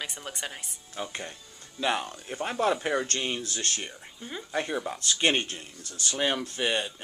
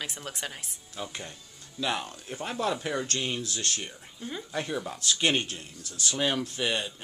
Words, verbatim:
makes them look so nice. Okay. Now, if I bought a pair of jeans this year, mm-hmm. I hear about skinny jeans and slim fit